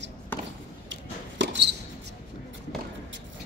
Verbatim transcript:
(no speech)